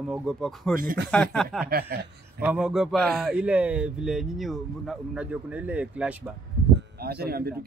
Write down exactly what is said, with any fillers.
Wameogopa kuonekana. Wameogopa ile vile nyinyi mnajua kuna ile clash bar. Acha niambie